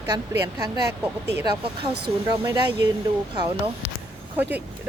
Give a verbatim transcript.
การเปลี่ยนครั้งแรกปกติเราก็เข้าศูนย์เราไม่ได้ยืนดูเขาเนาะเขาจะ